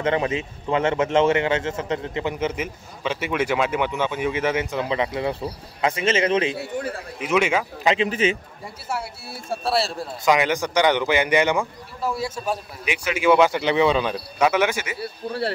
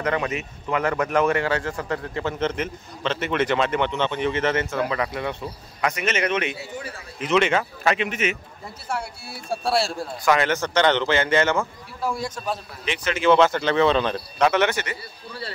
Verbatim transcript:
दरामध्ये तुम्हाला जर बदला वगैरे करायचा असेल तर ते पण करतील। प्रत्येक व्हिडिओच्या माध्यमातून आपण योगी दादा यांचा नंबर टाकलेला असतो। हा सिंगल आहे का जोडी? ही जोडी का? काय किमतीची? सत्तर हजार रुपये सांगायला सत्तर हजार रुपये आणि द्यायला मग एकसष्ट किंवा बासष्ट ला व्यवहार होणार आहेत। दाताला कसे ते?